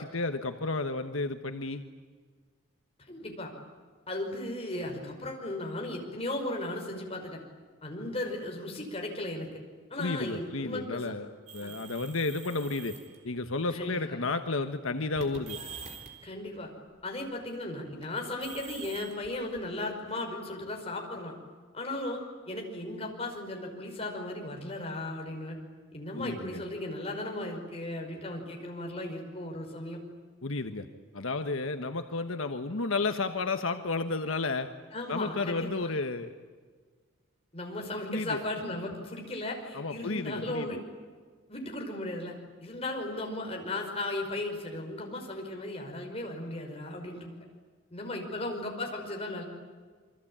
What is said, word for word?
பார்த்துட்டு அதுக்கப்புறம் அத வந்து இது பண்ணி கண்டிப்பா. அது வந்து அதுக்கப்புறம் நானும் எத்தனையோ முறை நானும் செஞ்சு பார்த்துட்டேன். அந்த ரு ருசி கிடைக்கல எனக்கு. ஆனா புரியுதுங்க, என் புரியுது. குடும்பத்தில என்னால ச அ அத வந்து இது பண்ண முடியுது. நீங்க சொல்ல சொல்ல எனக்கு நாக்குல வந்து தண்ணி தான் ஊறுது. கண்டிப்பா. அதே பார்த்தீங்கன்னா, நான் நான் சமைக்கிறது என் பையன் வந்து நல்லா இருக்குமா அப்படின்னு சொல்லிட்டு தான் சாப்பிடுறான். ஆனாலும் எனக்கு எங்க அப்பா செஞ்ச அந்த புளி சாதம் மாரி வரலடா அப்படின்னுவேன். என்னம்மா இப்படி புரியுதுங்க. சொல்றீங்க? நல்லா தானம்மா இருக்கு அப்படின்ட்டு அவன் கேட்கிற மாரிலாம் இருக்கும் ஒரு சமயம். புரியுதுங்க. அதாவது நமக்கு வந்து நம்ம இன்னும் நல்ல சாப்பாடா சாப்பிட்டு வளர்ந்ததுனால, ஆமா, நமக்கு அது வந்து கண்டிப்பா. ஒரு நம்ம சமைக்கிற புரியுது. சாப்பாடு நமக்கு பிடிக்கல. ஆமா, புரியுதுங்க, இருந்தாலும் புரியுது. விட்டு குடுக்க முடியாதுல்ல. இருந்தாலும் உங்க அம்மா நான் நான் என் பையன்கிட்ட சொல்லுவேன். "உங்க அம்மா சமைக்கிற மாரி யாராலயுமே வர முடியாதுடா" அப்படின்ட்டுருப்பேன். என்னம்மா இப்பதான் உங்க அப்பா சமைச்சது தான் நல்